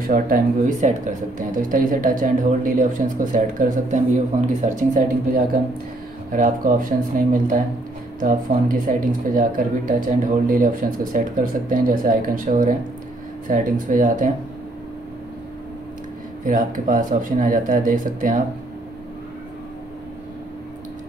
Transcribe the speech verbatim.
Short time को भी set कर सकते हैं। तो इस तरीके से touch and hold delay options को सेट कर सकते हैं वीवो फ़ोन की सर्चिंग सेटिंग पे जाकर। अगर आपको ऑप्शंस नहीं मिलता है तो आप फ़ोन की सेटिंग्स पे जाकर भी touch and hold delay options को सेट कर सकते हैं। जैसे आइकन शो हो रहे हैं, सेटिंग्स पे जाते हैं, फिर आपके पास ऑप्शन आ जाता है, देख सकते हैं आप